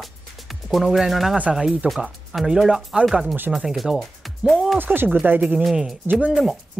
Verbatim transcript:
このぐらいの長さがいいとか、あのいろいろあるかもしれませんけど、もう少し具体的に自分でも